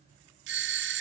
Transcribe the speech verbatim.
(no speech)